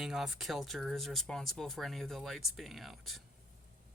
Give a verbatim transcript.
Off kilter is responsible for any of the lights being out.